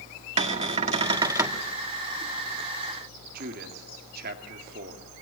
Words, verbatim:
Judith, chapter four.